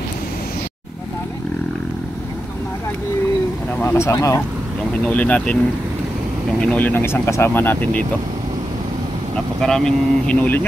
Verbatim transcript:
Ano mga kasama, oh, yung hinuli natin, yung hinuli ng isang kasama natin dito. Napakaraming hinuli niya.